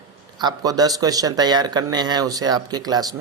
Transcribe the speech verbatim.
आपको दस क्वेश्चन तैयार करने हैं, उसे आपके क्लास में